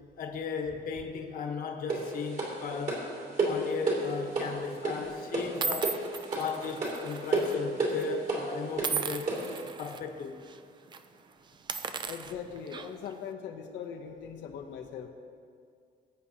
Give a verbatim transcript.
At a painting, I'm not just seeing colors on a uh, canvas. I'm seeing the artist's interaction, their uh, emotion, their perspective. Exactly. And sometimes I discover new things about myself.